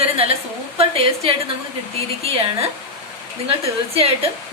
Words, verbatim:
നല്ല super tasty ആയിട്ട് നമുക്ക് കിട്ടിയിരിക്കുകയാണ്. നിങ്ങൾ തീർച്ചയായിട്ടും